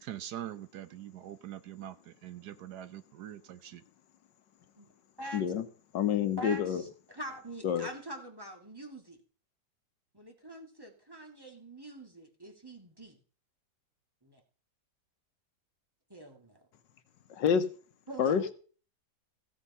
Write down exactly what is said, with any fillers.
concerned with that, then you gonna open up your mouth and jeopardize your career type shit. That's, yeah, I mean, did, uh, copy. So, I'm talking about music. When it comes to Kanye music, is he deep? No. Hell no. His first,